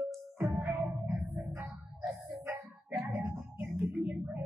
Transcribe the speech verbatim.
(no speech)